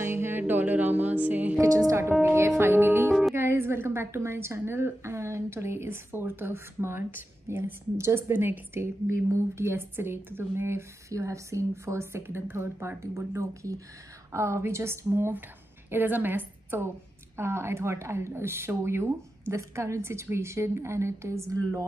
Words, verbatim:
आए हैं डॉलरामा से। किचन स्टार्ट हो गई है finally. Guys welcome back to my channel and today is fourth of March. Yes, just the next day we moved yesterday. तो तुमने if you have seen first second and third part you would know कि we just moved. It is a mess, so I thought I will show you this current situation, and it is long.